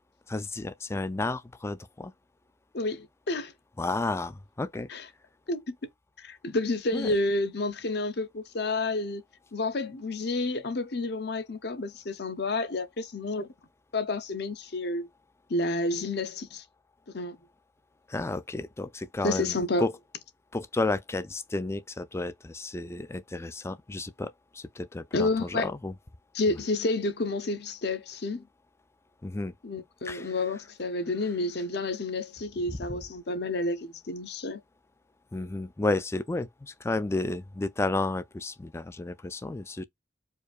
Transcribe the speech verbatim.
Ça se dit, c'est un arbre droit? Oui. Waouh, ok. Donc j'essaye Ouais. euh, de m'entraîner un peu pour ça et pouvoir en fait bouger un peu plus librement avec mon corps, bah, ce serait sympa. Et après, sinon, une fois par semaine, je fais euh, de la gymnastique. Vraiment. Ah, ok. Donc c'est quand Ça, c'est même sympa. pour pour toi la calisthénique, ça doit être assez intéressant. Je sais pas, c'est peut-être un peu dans Euh, ton ouais, genre ou. j'ai- Ouais. j'essaye de commencer petit à petit. Mhm. Donc euh, on va voir ce que ça va donner, mais j'aime bien la gymnastique et ça ressemble pas mal à la calisthénie, je dirais. Mhm. Ouais, c'est ouais, c'est quand même des des talents un peu similaires, j'ai l'impression. Et c'est